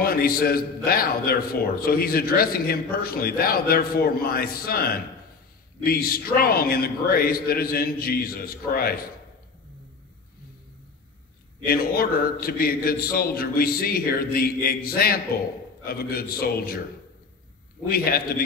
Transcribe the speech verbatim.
And he says, thou therefore. So he's addressing him personally. Thou therefore, my son, be strong in the grace that is in Jesus Christ. In order to be a good soldier, we see here the example of a good soldier. We have to be